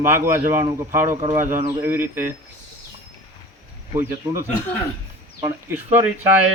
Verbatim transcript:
માગવા જવાનું કે ફાળો કરવા જવાનું કે એવી રીતે કોઈ જતું નથી, પણ ઈશ્વર ઈચ્છા એ